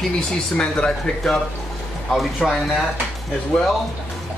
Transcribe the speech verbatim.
P V C cement that I picked up. I'll be trying that as well.